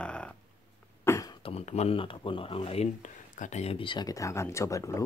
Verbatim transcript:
teman-teman ataupun orang lain katanya bisa, kita akan coba dulu.